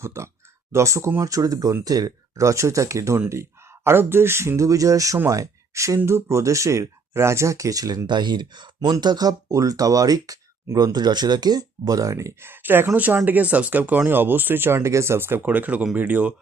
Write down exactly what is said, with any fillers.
সভ্যতা। দশকুমার চরিত গ্রন্থের রচয়িতা কে? দণ্ডী। আরবদের সিন্ধু বিজয়ের সময় সিন্ধু প্রদেশের রাজা কে ছিলেন? দাহির। মুনতাখাব উল তাওয়ারিক গ্রন্থ রচয়িতা কে? বদায়ুনি। এখনো চ্যানেলটিকে সাবস্ক্রাইব করেনি, অবশ্যই চ্যানেলটিকে সাবস্ক্রাইব করে এরকম ভিডিও